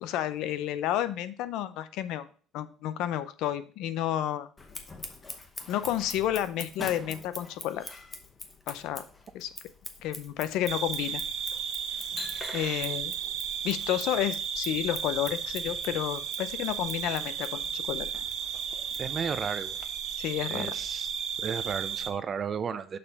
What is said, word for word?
o sea, el, el helado de menta no, no es que me, no- nunca me gustó y, y no, no concibo la mezcla de menta con chocolate. Vaya, eso, que, que me parece que no combina. Eh, Vistoso es, sí, los colores, qué sé yo, pero parece que no combina la menta con chocolate. Es medio raro igual. Sí, es raro. Es, es raro, un sabor raro que bueno,